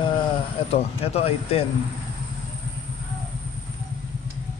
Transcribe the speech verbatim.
Uh, ito, ito ay ten.